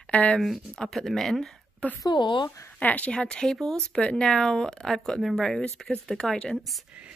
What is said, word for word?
um, I'll put them in. Before, I actually had tables, but now I've got them in rows because of the guidance.